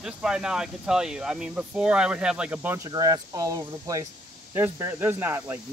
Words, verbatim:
Just by now I can tell you, I mean, before I would have like a bunch of grass all over the place. There's, there's not like